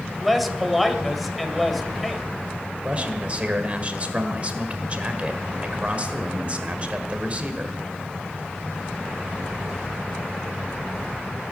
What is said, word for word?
Less politeness and less pain. Brushing the cigarette ashes from my smoking jacket, I crossed the room and snatched up the receiver.